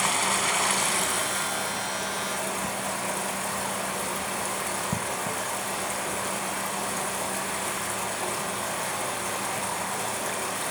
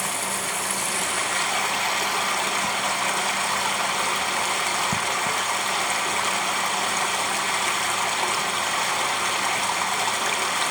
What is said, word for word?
(no speech)